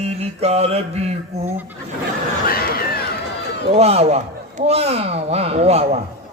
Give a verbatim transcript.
Ini karebiku. Wah wah. Wah wah. Wah wah.